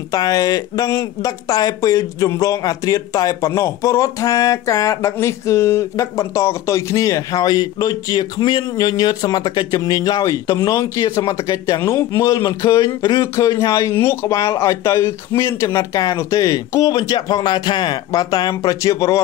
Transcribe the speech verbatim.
tại đăng đắc tai pe dùm rong à triệt tai bản nọ pro tha cả đắc ní cứ đắc bắn to của tôi kia hỏi đôi chia miên nhớ nhớสมรรถกิจจำเนียนเล่าตำนองเชียสมรรถกิจจังนู้เมื่อมันเคยหรือเคยหายงุกบาลอ่อยเตยเมียนจำนัดการอุเตกู้บรรเจาะพองนายท่าบาตามประเชียบร